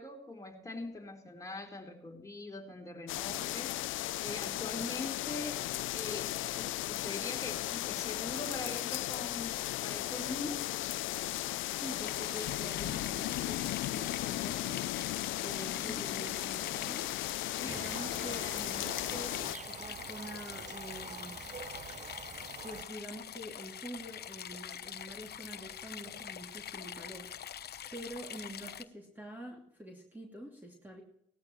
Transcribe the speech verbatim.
Como es tan internacional, tan recorrido, tan de renombre, eh, actualmente eh, usted diría que el segundo para esto son para estos niños. Pues digamos que en julio en, en varias zonas de España hace muchísimo calor, pero en el norte se está fresquito, se está